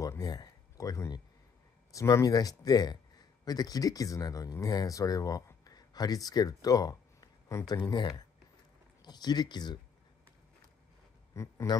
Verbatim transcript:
をねこういう風につまみ出して、それで切り傷などにねそれを貼り付けると本当にね切り傷な